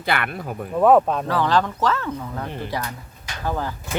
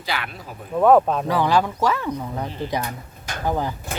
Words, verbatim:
จานเขาเบิ่งเพราะว่าป่าน้องเรามันกว้างน้องเราตุจานเข้ามา